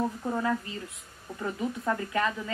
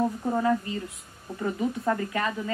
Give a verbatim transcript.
novo coronavírus. O produto fabricado